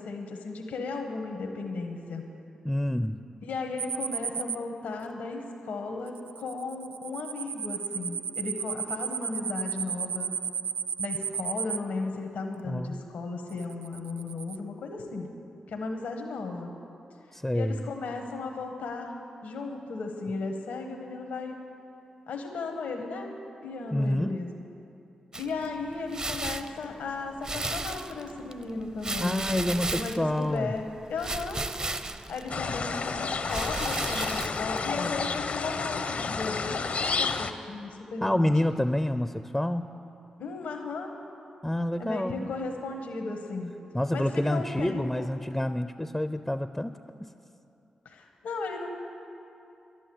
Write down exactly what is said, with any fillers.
adolescente, assim, de querer alguma independência. Hum. E aí ele começa a voltar da escola com um amigo, assim. Ele co- faz uma amizade nova na escola, eu não lembro se ele tá mudando de Ó, escola, se é um aluno novo, uma coisa assim, que é uma amizade nova. E eles sei. começam a voltar juntos, assim, ele é cego e o menino vai ajudando ele, né? Guiando ele Uhum. mesmo. E aí ele começa a se apaixonar por esse menino também. Ah, ele é Uma homossexual. descoberta. Aham. Aí ele também descobre que ele é homossexual. E aí ele fica um super Ah, o menino romântico. também é homossexual? Hum, aham. Ah, É meio que legal. correspondido, assim. Nossa, você falou Mas que ele é fica um antigo, mas antigamente o pessoal evitava tanto essas. Não, ele não.